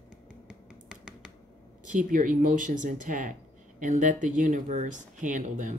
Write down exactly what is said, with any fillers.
keep your emotions intact and let the universe handle them.